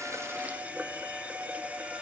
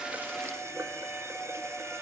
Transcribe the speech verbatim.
(no speech)